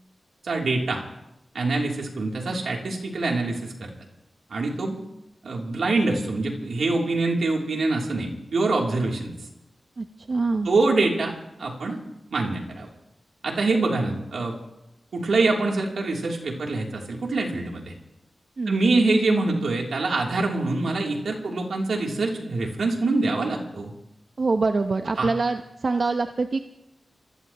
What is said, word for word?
चा data analysis करून त्याचा स्टॅटिस्टिकल ॲनालिसिस करतात आणि तो ब्लाइंड असतो, म्हणजे हे ओपिनियन ते ओपिनियन असं नाही, प्युअर ऑब्झर्वेशन्स. तो डेटा आपण मान्य करावा. आता हे बघा ना, कुठलाही आपण जर का रिसर्च पेपर लिहायचा असेल कुठल्याही फील्डमध्ये, तर मी हे जे म्हणतोय त्याला आधार म्हणून मला इतर लोकांचा रिसर्च रेफरन्स म्हणून द्यावा लागतो. हो बरोबर, आपल्याला सांगावं लागतं की